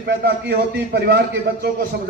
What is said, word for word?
पैदा की होती, परिवार के बच्चों को समझ